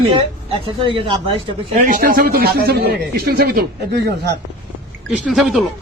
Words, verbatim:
দুইজন sir station ছবি তুলো